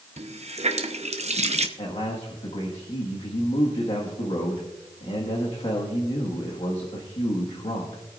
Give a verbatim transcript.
At last, with a great heave, he moved it out of the road, and as it fell he knew it was a huge rock.